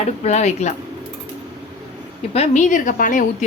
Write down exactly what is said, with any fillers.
அடுப்புலாம் வைக்கலாம். இப்போ மீதி இருக்க பாலையை ஊற்றி